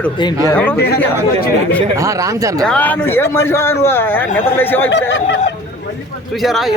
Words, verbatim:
రామచంద్ర నువ్వు ఏం మనిషి నువ్వు నిద్రలేసేవా ఇప్పుడే చూసారా?